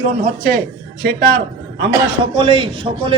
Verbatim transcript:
হচ্ছে সেটার আমরা সকলেই সকলে